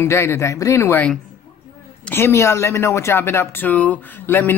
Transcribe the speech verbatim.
day today. But anyway, hit me up. Let me know what y'all been up to. Let me